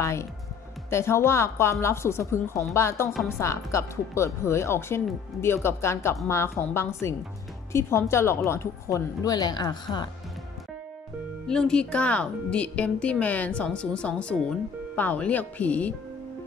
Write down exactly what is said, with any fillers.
แต่ทว่าความลับสุดสะพรึงของบ้านต้องคำสาปกลับถูกเปิดเผยออกเช่นเดียวกับการกลับมาของบางสิ่งที่พร้อมจะหลอกหลอนทุกคนด้วยแรงอาฆาตเรื่องที่เก้า The Empty Man สองพันยี่สิบเปล่าเรียกผี